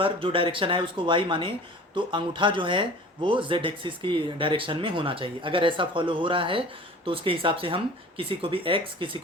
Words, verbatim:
पर जो डायरेक्शन है उसको वाई माने तो अंगूठा जो है वो जेड एक्सिस की डायरेक्शन में होना चाहिए। अगर ऐसा फॉलो हो रहा है तो उसके हिसाब से हम किसी को भी एक्स किसी